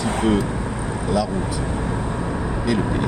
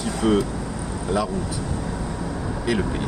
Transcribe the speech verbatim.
petit peu la route et le pays.